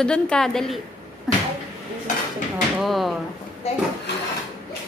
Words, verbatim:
Doon ka, dali. Oo.